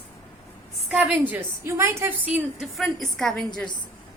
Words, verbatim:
Scavengers. You might have seen different scavengers